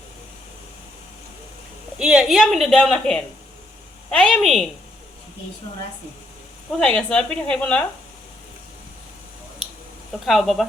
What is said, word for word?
ইয়া ইয়ামিনে দাও না কেন? এই ইয়ামিন কোথায় গেছে? পিঠা খাইবো না তো? খাও বাবা।